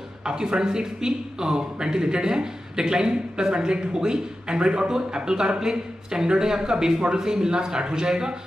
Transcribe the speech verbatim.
आपकी front seats भी ventilated है, रिक्लाइन प्लस वेंटिलेटेड हो गई। Android auto, Apple CarPlay standard है आपका, बेस मॉडल से ही मिलना स्टार्ट हो जाएगा।